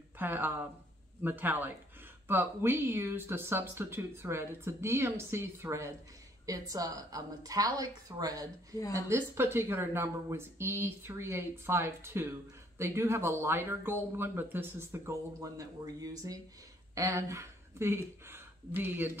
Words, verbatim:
uh, metallic. But we used a substitute thread. It's a D M C thread. It's a, a metallic thread, yeah. and this particular number was E three eight five two. They do have a lighter gold one, but this is the gold one that we're using. And the the